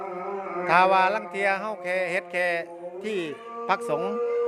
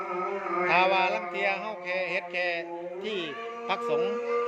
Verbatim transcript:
ถ้าว่าลังเทียเฮาแค่เฮ็ดแค่ที่พักสงฆ์